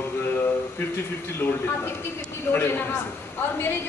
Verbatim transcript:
Fifty fifty load लेता है। Fifty fifty load लेना। और मेरे